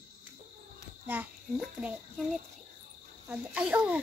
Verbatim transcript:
Dah, ini kedai, ini kedai. Ayo.